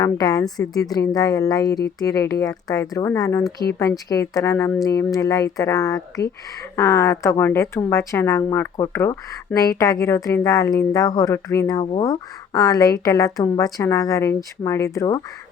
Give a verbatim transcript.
ನಮ್ಮ ಡ್ಯಾನ್ಸ್ ಇದ್ದಿದ್ದರಿಂದ ಎಲ್ಲ ಈ ರೀತಿ ರೆಡಿ ಆಗ್ತಾಯಿದ್ರು. ನಾನೊಂದು ಕೀ ಪಂಚ್ಗೆ ಈ ಥರ ನಮ್ಮ ನೇಮ್ನೆಲ್ಲ ಈ ಥರ ಹಾಕಿ ತಗೊಂಡೆ. ತುಂಬ ಚೆನ್ನಾಗಿ ಮಾಡಿಕೊಟ್ರು. ನೈಟ್ ಆಗಿರೋದ್ರಿಂದ ಅಲ್ಲಿಂದ ಹೊರಟ್ವಿ ನಾವು. ಲೈಟೆಲ್ಲ ತುಂಬ ಚೆನ್ನಾಗಿ ಅರೇಂಜ್ ಮಾಡಿದರು.